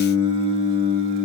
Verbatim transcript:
(no speech)